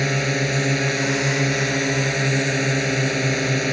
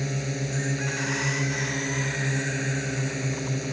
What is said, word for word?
(no speech)